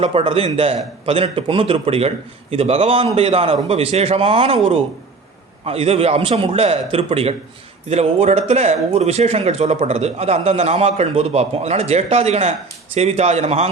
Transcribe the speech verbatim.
சொல்லப்படுறது இந்த பதினெட்டு பொண்ணு திருப்படிகள். இது பகவானுடையதான ரொம்ப விசேஷமான ஒரு இது அம்சமுள்ள திருப்படிகள். இதில் ஒவ்வொரு இடத்துல ஒவ்வொரு விசேஷங்கள் சொல்லப்படுறது. அது அந்தந்த நாமாக்கள் போது பார்ப்போம். அதனால் ஜேஷ்டாதிகண சேவிதாய நமஹா